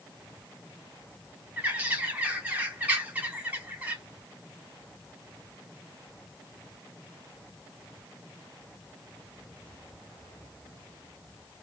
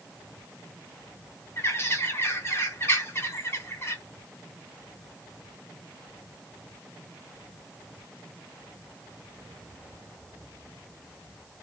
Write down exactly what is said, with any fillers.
(no speech)